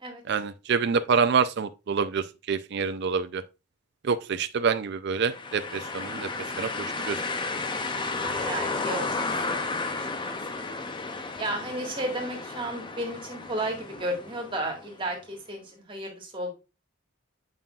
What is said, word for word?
Evet. Yani cebinde paran varsa mutlu olabiliyorsun, keyfin yerinde olabiliyor. Yoksa, işte, ben gibi böyle depresyondan depresyona koşturuyorsun. Yok, kesinlikle haklısın. Ya, hani, şey demek şu an benim için kolay gibi görünüyor da illaki senin için hayırlısı ol